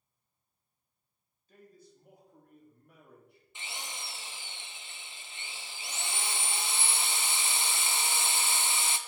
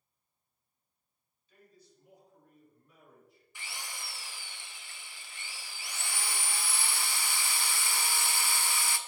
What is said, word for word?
This mockery of marriage.